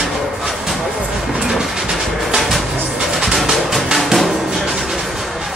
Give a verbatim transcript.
(no speech)